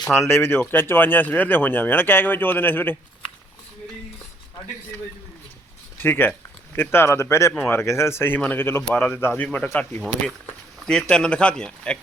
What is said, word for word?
ਥਣ ਲੈ ਵੀ ਦਿਓ ਕਿ ਚਵਾਈਆਂ ਸਵੇਰ ਦੇ ਹੋਈਆਂ ਵੀ ਹੈ ਨਾ ਕਹਿ ਕੇ ਵਿੱਚ ਉਹਦੇ ਨੇ ਸਵੇਰੇ ਠੀਕ ਹੈ ਤੇ ਧਾਰਾ ਦੁਪਹਿਰੇ ਆਪਾਂ ਮਾਰ ਕੇ ਸਹੀ ਮੰਨ ਕੇ ਚਲੋ ਬਾਰਾਂ ਦੇ ਦਸ ਵੀਹ ਮਿੰਟ ਘੱਟ ਹੀ ਹੋਣਗੇ ਤੇ ਤਿੰਨ ਦਿਖਾਤੀਆਂ ਇੱਕ